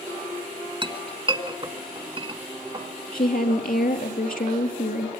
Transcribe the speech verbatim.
She had an air of restraining fury.